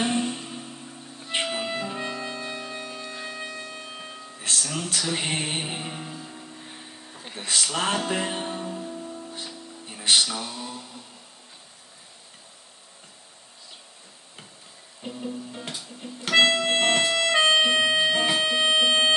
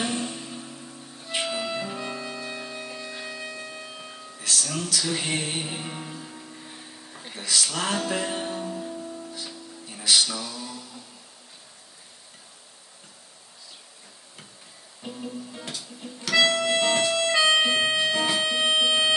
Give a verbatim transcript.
Listen to hear the slide bells in the snow.